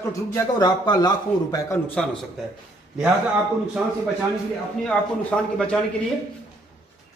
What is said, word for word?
रुक जाएगा और आपका लाखों रुपए का नुकसान हो सकता है। लिहाजा आपको नुकसान से बचाने के लिए, अपने आप को नुकसान के बचाने के लिए